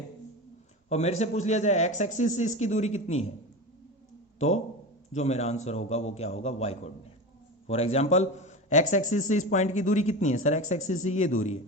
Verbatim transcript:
और मेरे से पूछ लिया जाए एक्स एक्सिस से इसकी दूरी कितनी है, तो जो मेरा आंसर होगा वो क्या होगा, Y coordinate. For example x axis से इस पॉइंट की दूरी कितनी है, सर एक्स एक्सिस से ये दूरी है,